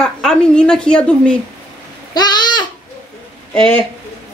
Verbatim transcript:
A, a menina que ia dormir. É.